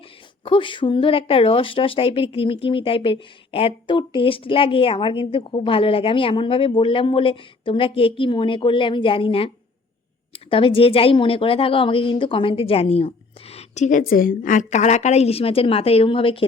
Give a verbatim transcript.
খুব সুন্দর একটা রস রস টাইপের, ক্রিমি ক্রিমি টাইপের, এত টেস্ট লাগে, আমার কিন্তু খুব ভালো লাগে। আমি এমনভাবে বললাম বলে তোমরা কে কী মনে করলে আমি জানি না, তবে যে যাই মনে করে থাকো আমাকে কিন্তু কমেন্টে জানিও, ঠিক আছে। আর কারা কারা ইলিশ মাছের মাথা এরকমভাবে খেতে